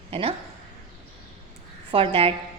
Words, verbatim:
है ना. For that